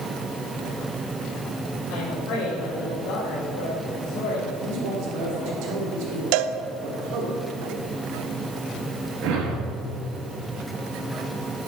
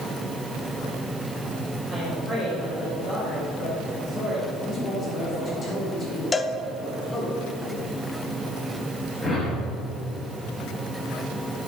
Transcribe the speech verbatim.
I am afraid my little daughter will go to the story. These walls are going to tell me to oh.